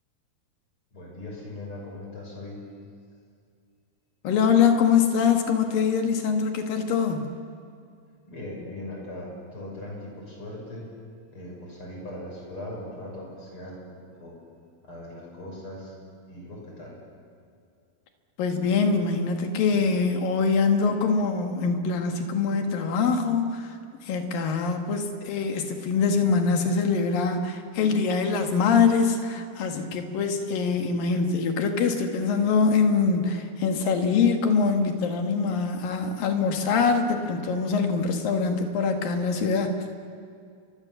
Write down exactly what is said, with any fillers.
Buen día, Ximena, ¿cómo estás hoy? Hola, hola, ¿cómo estás? ¿Cómo te ha ido, Lisandro? ¿Qué tal todo? Bien, bien, acá todo tranqui por suerte, eh, por salir para la ciudad un rato a pasear un poco, a ver las cosas. ¿Y vos qué tal? Pues bien, imagínate que hoy ando como en plan así como de trabajo. Y acá, pues, eh, este fin de semana se celebra el Día de las Madres, así que pues, eh, imagínate, yo creo que estoy pensando en, en salir, como invitar a mi mamá a, a almorzar, de pronto vamos a algún restaurante por acá en la ciudad.